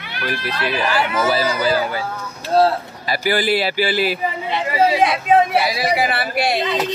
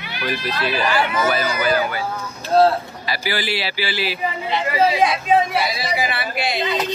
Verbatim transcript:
Full पीछे mobile mobile mobile. Happy Holi happy Holi. Channel का नाम क्या है?